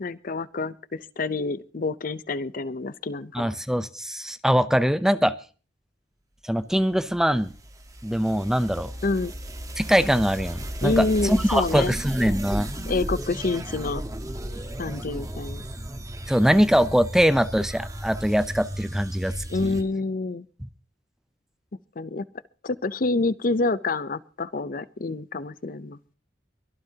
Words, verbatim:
なんかワクワクしたり、冒険したりみたいなのが好きなんか。あ、そうっす。あ、わかるなんか、その、キングスマンでも、なんだろう。うん。世界観があるやん。なんか、うんそんなワクワクすんねんな。英国紳士の感じみたいな。そう、何かをこうテーマとしてあ取り扱ってる感じが好うき。ーん。確かに。やっぱちょっと非日常感あった方がいいかもしれんな。